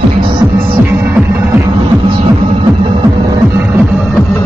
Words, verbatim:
(no speech)